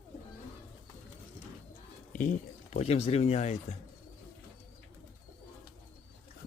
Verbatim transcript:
І потім зрівняєте.